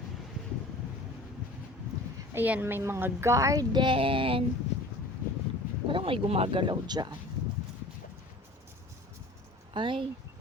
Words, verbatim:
Ayan, may mga garden. Parang may gumagalaw dyan. Ay,